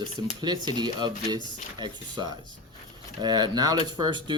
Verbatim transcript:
the simplicity of this exercise. Uh, now let's first do